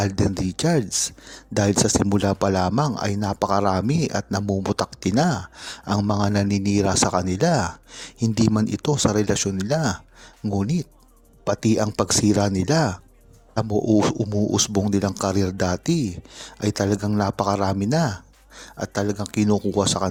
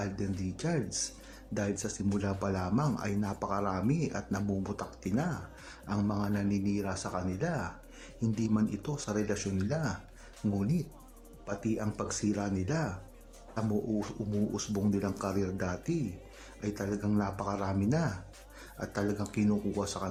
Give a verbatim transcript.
Alden Richards, dahil sa simula pa lamang ay napakarami at namumutakti na ang mga naninira sa kanila, hindi man ito sa relasyon nila, ngunit pati ang pagsira nila, ang umuusbong nilang karir dati ay talagang napakarami na at talagang kinukuha sa kanila.